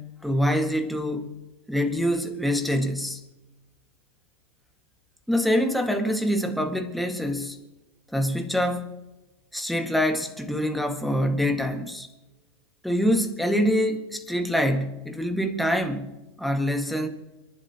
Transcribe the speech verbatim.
to wisely to reduce wastages. The savings of electricity is a public places. The switch off street lights to during of uh, daytimes. To use L E D street light, it will be time or less than